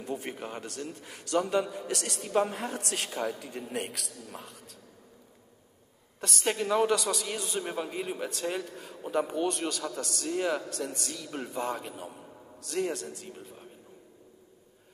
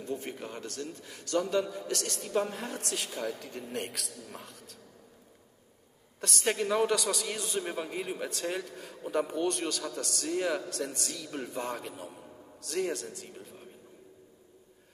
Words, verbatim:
wo wir gerade sind, sondern es ist die Barmherzigkeit, die den Nächsten macht. Das ist ja genau das, was Jesus im Evangelium erzählt, und Ambrosius hat das sehr sensibel wahrgenommen, sehr sensibel wahrgenommen.